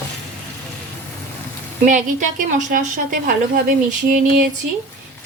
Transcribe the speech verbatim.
ম্যাগিটাকে মশলার সাথে ভালোভাবে মিশিয়ে নিয়েছি।